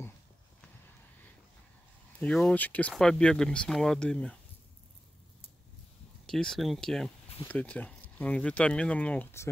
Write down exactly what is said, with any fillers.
Елочки с побегами, с молодыми. Кисленькие. Вот эти. Витамина много.